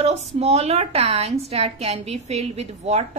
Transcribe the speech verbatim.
of smaller tanks that can be filled with water